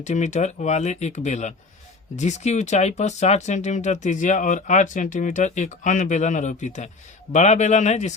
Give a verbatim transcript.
Centimetre वाले एक बेलन, जिसकी ऊंचाई पर साठ सेंटीमीटर त्रिज्या और आठ सेंटीमीटर एक अन्य बेलन आरोपित है। बड़ा बेलन है जिस